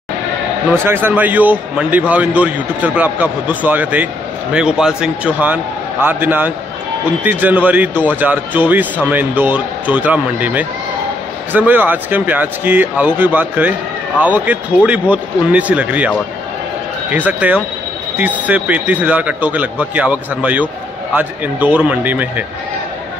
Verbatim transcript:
नमस्कार किसान भाइयों, मंडी भाव इंदौर यूट्यूब चैनल पर आपका बहुत बहुत स्वागत है। मैं गोपाल सिंह चौहान। आज दिनांक उनतीस जनवरी दो हज़ार चौबीस हमें इंदौर चौथरा मंडी में। किसान भाइयों, आज के हम प्याज की आवक की बात करें, आवक है थोड़ी बहुत उन्नीस ही लग रही है। आवक कह सकते हैं हम तीस से पैंतीस हज़ार कट्टों के लगभग की आवक किसान भाइयों आज इंदौर मंडी में है।